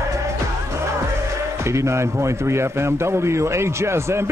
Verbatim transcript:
eighty-nine point three F M W H S M.